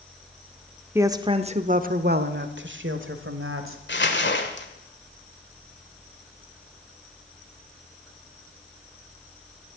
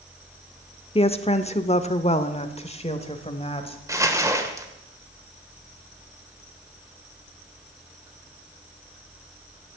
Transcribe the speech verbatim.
He has friends who love her well enough to shield her from that.